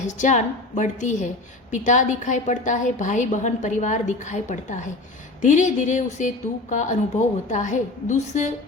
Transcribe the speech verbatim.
पहचान बढ़ती है। पिता दिखाई पड़ता है, भाई बहन परिवार दिखाई पड़ता है। धीरे धीरे उसे तू का अनुभव होता है। दूसरे